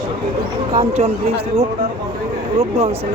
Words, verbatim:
কাঞ্চন bridge রূপ রূপগঞ্জ